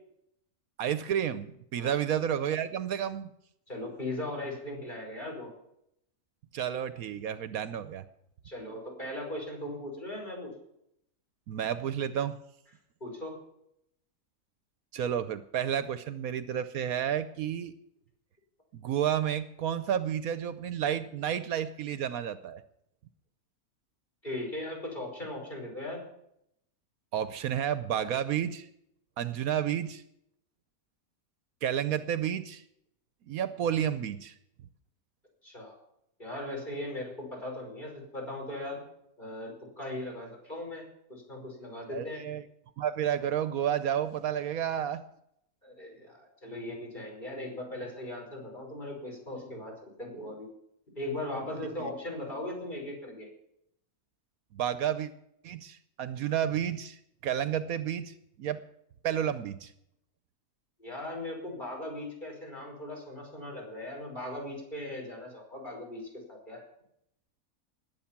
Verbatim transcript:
Ice cream. Pizza visa तो रखो यार कम से कम। चलो पिज्जा और आइसक्रीम खिलाएगा यार दोनों। चलो ठीक है फिर, डन हो गया। चलो तो पहला क्वेश्चन तुम पूछ रहे हो या मैं पूछूं? मैं पूछ लेता हूँ। पूछो। चलो फिर पहला क्वेश्चन मेरी तरफ से है कि गोवा में कौन सा बीच है जो अपनी लाइट नाइट लाइफ के लिए जाना जाता है? ठीक है यार, कुछ ऑप्शन ऑप्शन दे दो यार। ऑप्शन है बागा बीच, अंजुना बीच, कैलंगते बीच या पोलियम बीच। अच्छा यार, वैसे ये मेरे को पता तो नहीं है, सच बताऊं तो यार। अ, तुक्का ही लगा सकता हूँ मैं, कुछ ना कुछ लगा देते हैं। अरे घुमा फिरा करो, गोवा जाओ पता लगेगा। अरे यार चलो, ये नहीं चाहेंगे यार, एक बार पहले सही आंसर बताओ तुम्हारे क्वेश्चन का, उसके बाद चलते हैं गोवा भी। एक बार वापस वैसे ठीक। ऑप्शन बताओगे तुम एक एक करके? बागा बीच, अंजुना बीच, कैलंगते बीच या पेलोलम बीच। यार मेरे को बागा बीच का ऐसे नाम थोड़ा सुना सुना लग रहा है यार, मैं बागा बीच पे जाना चाहूंगा, बागा बीच के साथ यार।